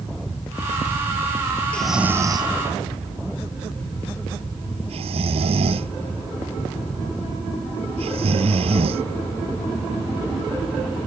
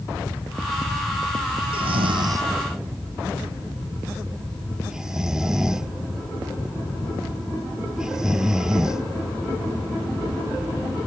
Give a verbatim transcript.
(no speech)